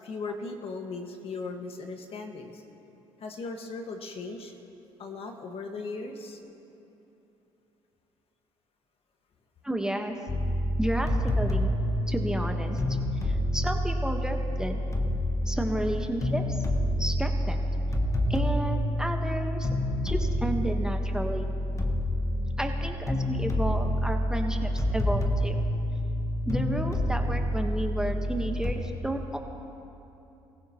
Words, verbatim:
Fewer people means fewer misunderstandings. Has your circle changed a lot over the years? Oh, yes, drastically, to be honest. Some people drifted, some relationships strengthened, and others just ended naturally. I think as we evolve, our friendships evolve too. The rules that worked when we were teenagers don't